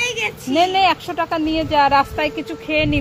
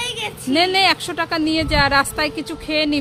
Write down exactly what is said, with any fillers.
নে নে একশো টাকা নিয়ে যা, রাস্তায় কিছু খেয়ে নি।